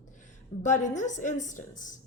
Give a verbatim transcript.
But in this instance,